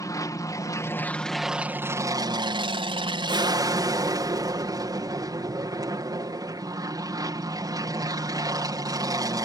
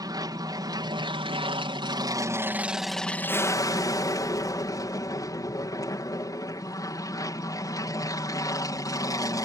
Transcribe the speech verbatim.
(no speech)